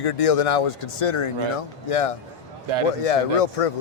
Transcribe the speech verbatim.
bigger deal than I was considering, right. you know? Yeah. That well, is, yeah, real privilege.